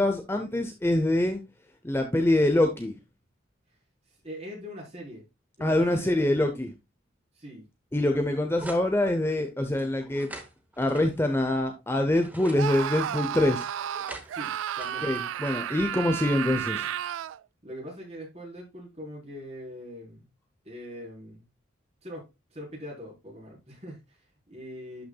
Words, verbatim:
Antes es de la peli de Loki. Es de una serie. Ah, de una serie de Loki. Sí. Y lo que me contás ahora es de, o sea, en la que arrestan a, a Deadpool, es de Deadpool tres. Sí, también. Okay, bueno, ¿y cómo sigue entonces? Lo que pasa es que después el Deadpool como que eh, se los se los pitea a todos, poco menos. Y